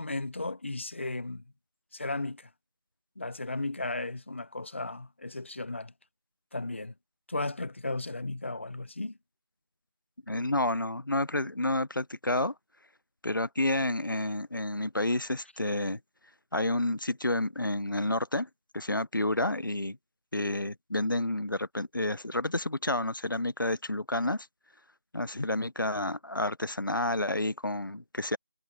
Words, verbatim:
momento hice cerámica. La cerámica es una cosa excepcional también. ¿Tú has practicado cerámica o algo así? Eh, no, no, no he, prac- no he practicado, pero aquí en, en- en mi país este, hay un sitio en, en el norte que se llama Piura y que venden de repente, eh, de repente has escuchado, ¿no? Cerámica de Chulucanas, una cerámica artesanal ahí con que se